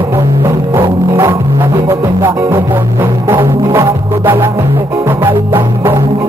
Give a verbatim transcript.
bomba, la discoteca se pone bomba, toda la gente baila bomba.